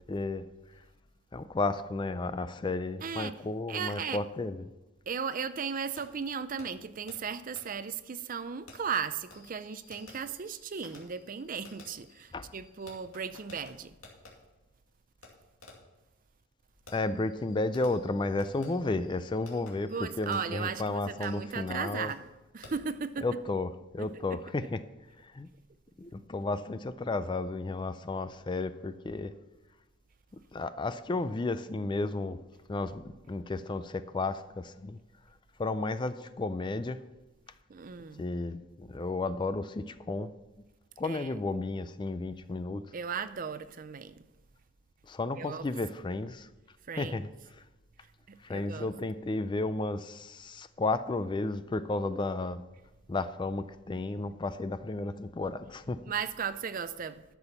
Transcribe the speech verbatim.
E é um clássico, né? A, a série marcou, é, marcou é, a T V. Eu, eu tenho essa opinião também, que tem certas séries que são um clássico, que a gente tem que assistir, independente. Tipo Breaking Bad. É, Breaking Bad é outra, mas essa eu vou ver. Essa eu vou ver, Puts, porque olha, eu acho que você tá muito final. atrasado. Eu tô, eu tô. Eu tô bastante atrasado em relação à série, porque as que eu vi assim mesmo, em questão de ser clássica, assim, foram mais as de comédia, hum. que eu adoro o sitcom. Comédia é. bobinha, assim, em vinte minutos. Eu adoro também. Só não eu consegui ver Friends. Friends. Friends eu, eu tentei ver umas quatro vezes por causa da, da fama que tem, não passei da primeira temporada. Mas qual que você gosta?